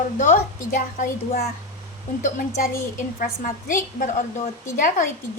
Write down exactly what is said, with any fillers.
Ordo tiga kali dua. Untuk mencari inverse matrik berordo tiga kali tiga